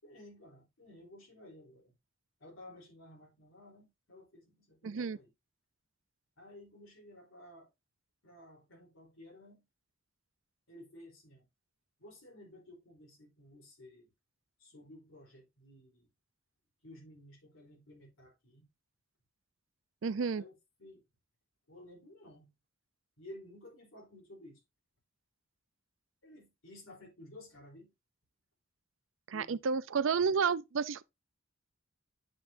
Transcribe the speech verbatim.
É, cara, tem, eu vou chegar aí agora. Eu tava mexendo na máquina lá, né? Ela fez assim, você uhum. aí. Aí quando eu cheguei lá pra, pra perguntar o que era, né? Ele fez assim, ó. Você lembra que eu conversei com você sobre o projeto de, que os meninos estão querendo implementar aqui? Uhum. Eu, fui, eu lembro não. E ele nunca tinha falado comigo sobre isso. Ele, isso na frente dos dois caras, viu? Então ficou todo mundo lá. Vocês